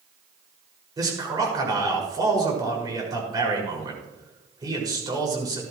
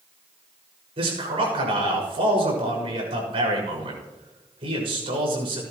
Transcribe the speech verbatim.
This crocodile falls upon me at the very moment. He installs himself